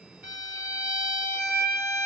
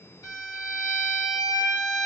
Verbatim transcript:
(no speech)